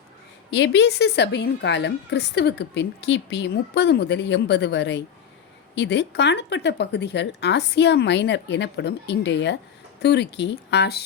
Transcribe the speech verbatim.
எபேசு சபையின் காலம் கிறிஸ்துவுக்கு பின் கிபி முப்பது முதல் எண்பது வரை. இது காணப்பட்ட பகுதிகள் ஆசியா மைனர் எனப்படும் இன்றைய துருக்கி, ஆஷ்